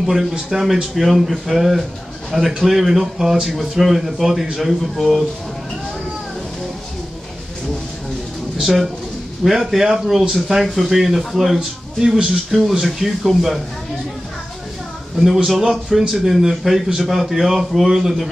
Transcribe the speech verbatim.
but it was damaged beyond repair, and a clearing up party were throwing the bodies overboard. He said, we had the Admiral to thank for being afloat. He was as cool as a cucumber. And there was a lot printed in the papers about the Ark Royal and the